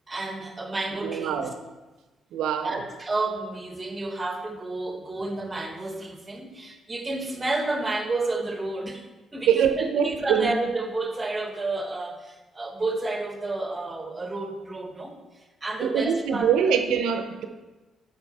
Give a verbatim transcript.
and uh, mango trees. Wow. That's Wow. amazing. You have to go go in the mango season. You can smell the mangoes on the road because the trees are there on the both side of the uh, uh, both side of the uh, road road no. And the Because best it's a part great, like, is, you know,